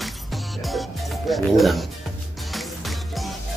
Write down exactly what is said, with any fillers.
Yun lang.